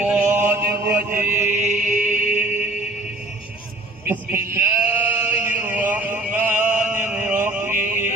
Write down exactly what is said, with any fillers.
بسم الله